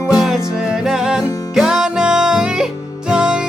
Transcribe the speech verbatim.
ว่าเธอนั้นแค่ไหนใจ